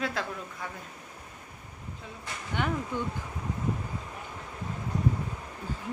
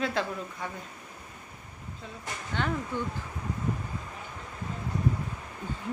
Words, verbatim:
তারপরে খাবে। চলো, হ্যাঁ দুধ